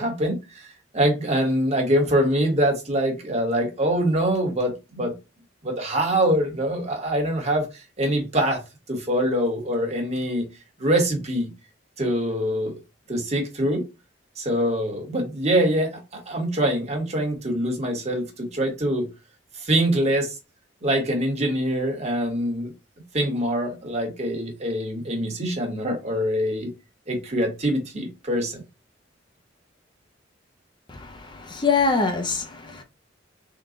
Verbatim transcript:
happen. And, and again, for me, that's like uh, like oh no, but but but how? No, I I don't have any path to follow or any recipe to to seek through. So, but yeah, yeah, I- I'm trying. I'm trying to lose myself to try to think less like an engineer and think more like a, a, a musician or, or a, a creativity person. Yes.